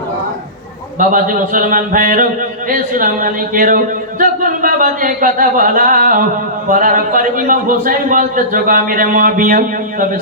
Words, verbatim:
বাবাজি মুসলমান ভাইয়েরও ইসলাম মানিকেরও যখন বাবাজি কথা বলাও বলার পর ইমাম হুসাইন বলতে জগো আমিরে মুআবিয়া তবে